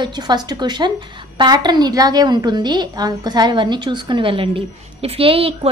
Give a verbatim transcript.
వచ్చి first question pattern ఇలాగే ఉంటుంది, ఒకసారి ఇవన్నీ చూసుకుని వెళ్ళండి. If A equal